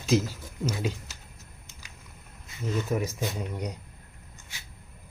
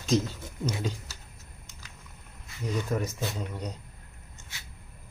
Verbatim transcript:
ನೋಡಿ ಹೀಗೆ ತೋರಿಸ್ತೇನೆ ನಿಮಗೆ.